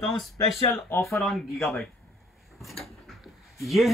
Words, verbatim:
हूं special offer on gigabyte. ये